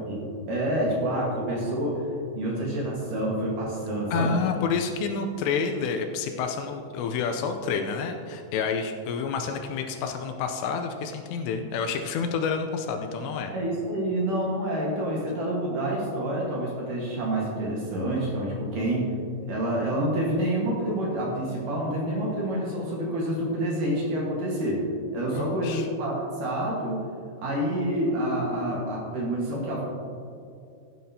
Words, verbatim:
É, tipo, ah, começou em outra geração, foi passando, sabe? Ah, por isso que no trailer se passa no. Eu vi só o trailer, né? E aí eu vi uma cena que meio que se passava no passado, eu fiquei sem entender. Aí eu achei que o filme todo era no passado, então não é. É isso aí, não, não é. Então, eles tentaram mudar a história, talvez para deixar mais interessante. Então, tipo, quem. Ela, ela não teve nenhuma premonição, a principal não teve nenhuma premonição sobre coisas do presente que ia acontecer. Eram só coisas do Oxi. passado. Aí a, a, a premonição que ela